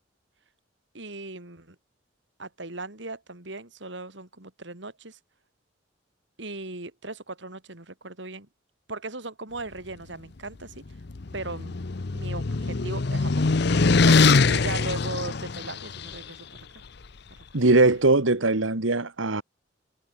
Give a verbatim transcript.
Y mm, a Tailandia también, solo son como tres noches y tres o cuatro noches, no recuerdo bien, porque esos son como de relleno, o sea, me encanta, sí, pero mi objetivo es Japón. Ya luego de Tailandia, si me regreso para acá, para Costa Rica. Directo de Tailandia a